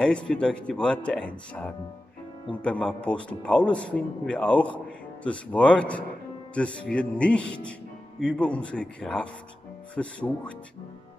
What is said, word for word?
Geist wird euch die Worte einsagen. Und beim Apostel Paulus finden wir auch das Wort, dass wir nicht über unsere Kraft versucht